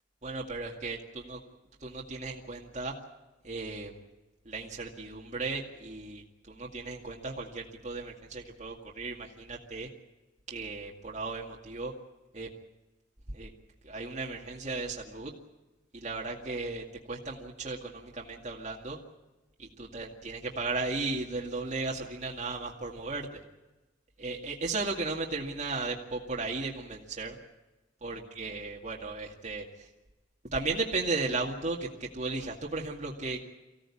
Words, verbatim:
Bueno, pero es que tú no, tú no tienes en cuenta eh, la incertidumbre y tú no tienes en cuenta cualquier tipo de emergencia que pueda ocurrir. Imagínate que por A o B motivo eh, eh, hay una emergencia de salud y la verdad que te cuesta mucho económicamente hablando y tú te- tienes que pagar ahí del doble de gasolina nada más por moverte. Eh, eh, eso es lo que no me termina de, po- por ahí de convencer, porque, bueno, este, también depende del auto que, que tú elijas. Tú, por ejemplo, ¿qué,